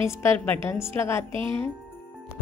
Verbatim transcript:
इस पर बटन्स लगाते हैं।